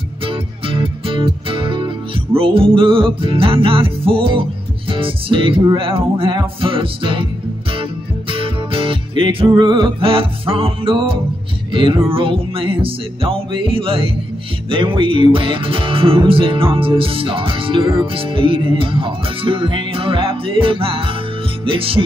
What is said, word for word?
Rolled up in nine ninety-four to take her out on our first date. Picked her up at the front door, and her old man said, don't be late. Then we went cruising under stars, nervous beating hearts, her hand wrapped in mine. Then she